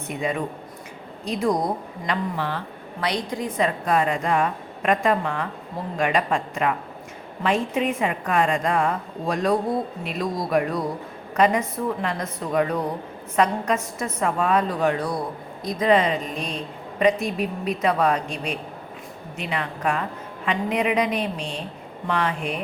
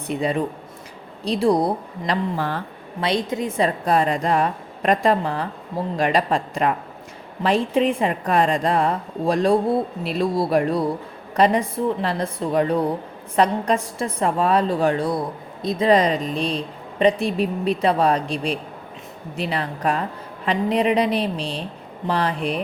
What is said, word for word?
ಿದರು. ಇದು ನಮ್ಮ ಮೈತ್ರಿ ಸರ್ಕಾರದ ಪ್ರಥಮ ಮುಂಗಡ ಪತ್ರ. ಮೈತ್ರಿ ಸರ್ಕಾರದ ಒಲವು ನಿಲುವುಗಳು, ಕನಸು ನನಸುಗಳು, ಸಂಕಷ್ಟ ಸವಾಲುಗಳು ಇದರಲ್ಲಿ ಪ್ರತಿಬಿಂಬಿತವಾಗಿವೆ. ದಿನಾಂಕ ಹನ್ನೆರಡನೇ ಮೇ ಮಾಹೆ